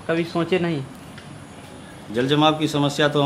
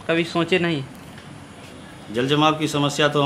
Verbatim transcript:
कभी सोचे नहीं? जल जमाव की समस्या तो